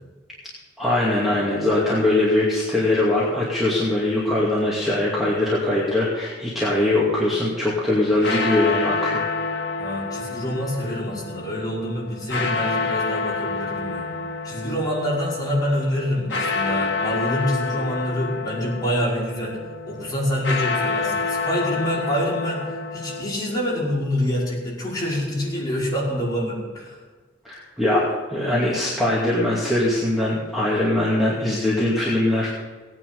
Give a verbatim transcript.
Aynen, aynen. Zaten böyle web siteleri var. Açıyorsun böyle yukarıdan aşağıya kaydıra kaydıra hikayeyi okuyorsun. Çok da güzel gidiyor yani aklı. Aa, çizgi roman severim aslında. Öyle olduğumu bilseydim belki biraz daha bakabilirdim ya. Çizgi romanlardan sana ben öneririm aslında. Marvel'ın çizgi romanları bence bayağı bir güzel. Okusan sen de çok seversin. Spider-Man, Iron Man. Hiç, hiç izlemedim mi bunları gerçekten? Çok şaşırtıcı geliyor şu anda bana. Ya hani Spider-Man serisinden, Iron Man'den izlediğim filmler